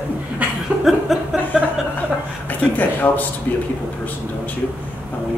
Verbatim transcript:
I think that helps to be a people person, don't you? Uh, when